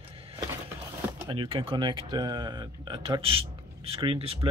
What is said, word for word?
and you can connect uh, a touch screen display